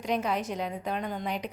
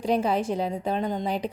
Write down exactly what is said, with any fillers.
ഇത്രയും കായ്ച്ചില്ലായിരുന്നു. ഇത്തവണ നന്നായിട്ട്